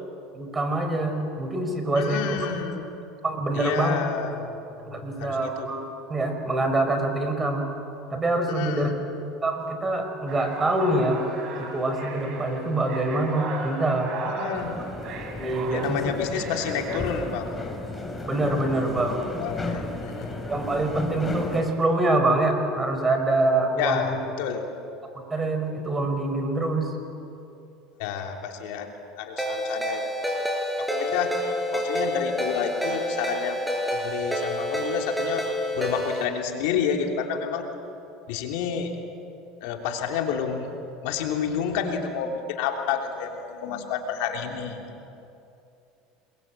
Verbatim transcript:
income aja. Mungkin di situasi itu emang bener yeah. banget nggak bisa gitu. Ya mengandalkan satu income, tapi harus hmm. lebih dari income. Kita nggak tahu nih ya situasi kedepannya itu bagaimana kita. Ya namanya bisnis pasti naik turun Bang. Benar-benar Bang. Yang paling penting itu cash flow-nya Bang ya, harus ada. Ya betul. Takutnya itu uang dingin terus. Ya pasti ya, harus harus ada. Pokoknya maksudnya dari dua itu sarannya beri sama Bang juga satunya belum aku jalanin sendiri ya gitu, karena memang di sini eh, pasarnya belum masih membingungkan gitu mau bikin apa gitu ya, pemasukan per hari ini.